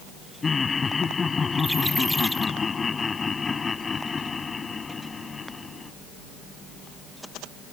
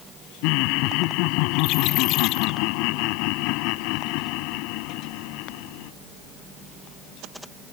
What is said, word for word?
(no speech)